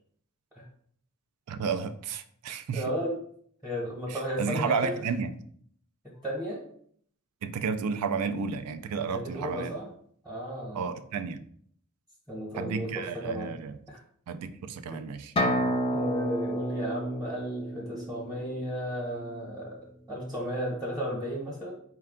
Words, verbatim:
غلط. غلط. هي المطرح هي قصدي الحرب الحاجة العالمية التانية. التانية. التانية. انت كده بتقول الحرب العالمية الأولى، يعني انت كده هي قربت دي من الحرب الأولى العالمية الأولى. صح؟ اه آه. الثانية. استنى طيب هديك فرصة كمان. آه، هديك فرصة كمان ماشي. آه، قول يا عم ألف تسعمية ألف تسعمية تلاتة وأربعين مثلا.